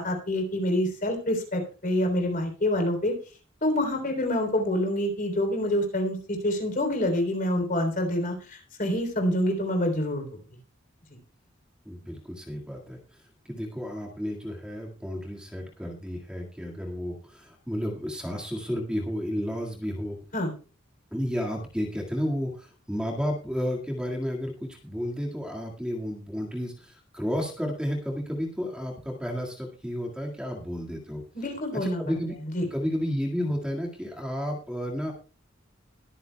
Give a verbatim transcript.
आती है कि मेरी सेल्फ रिस्पेक्ट पे या मेरे मायके वालों पे, तो वहाँ पे फिर मैं उनको बोलूँगी कि जो भी मुझे उस टाइम सिचुएशन जो भी लगेगी मैं उनको आंसर देना सही समझूँगी तो मैं मैं ज़रूर दूँगी। जी। बिल्कुल सही बात है कि देखो आपने जो है बाउंड्री सेट कर दी है कि अगर वो मतलब सास ससुर भी हो, इन लॉज भी हो हाँ, या आपके कहते हैं ना वो माँ-बाप अ, के बारे में अगर कुछ बोल दें तो आपने वो बाउंड्रीज़ क्रॉस करते हैं कभी-कभी तो आपका पहला स्टेप ये होता है कि आप बोल देते हो। बिल्कुल अच्छा बोलना कभी-कभी पड़ता है। जी। कभी-कभी ये भी होता है ना कि आप अ, ना